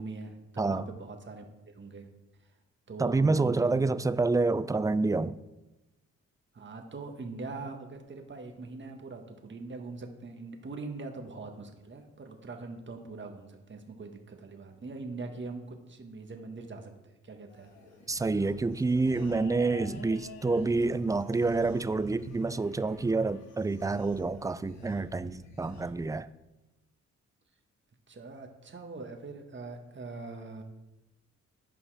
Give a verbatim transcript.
में है तो वहाँ पे हाँ, बहुत सारे मंदिर होंगे। तभी मैं सोच रहा था तो कि सबसे पहले उत्तराखंड ही आऊँ। हाँ, तो इंडिया अगर तेरे पास एक महीना है पूरा तो पूरी इंडिया घूम सकते हैं। इंड, पूरी इंडिया तो बहुत मुश्किल है, पर उत्तराखंड तो हम पूरा घूम सकते हैं, इसमें कोई दिक्कत वाली बात नहीं है। इंडिया की हम कुछ मेजर मंदिर जा सकते हैं, क्या कहता है? सही है, क्योंकि मैंने इस बीच तो अभी नौकरी वगैरह भी छोड़ दी है, क्योंकि मैं सोच रहा हूँ कि यार अब रिटायर हो जाऊँ, काफ़ी टाइम काम कर लिया है। अच्छा अच्छा, वो है फिर। अ, अ,